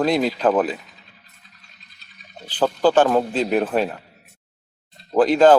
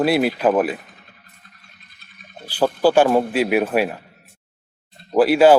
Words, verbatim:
উনি মিথ্যা বলে, সত্য তার মুখ দিয়ে বের হয় না। ওয়া ইদা